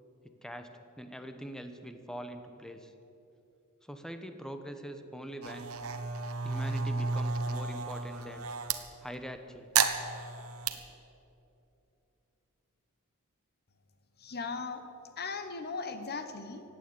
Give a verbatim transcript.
a caste, then everything else will fall into place. Society progresses only when humanity becomes more important than hierarchy. Yeah, and you know exactly.